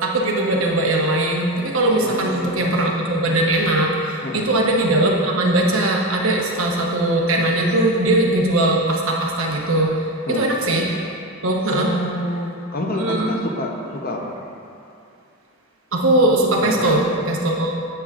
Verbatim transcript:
takut gitu buat nyoba yang lain. Tapi kalau misalkan untuk yang pernah aku coba dan enak, itu ada di dalam Aman Baca. Ada salah satu tenannya tuh dia ngejual pasta-pasta gitu. Itu enak sih. Oh, heeh. Kamu kalau hmm. suka suka? Aku suka pesto, pesto.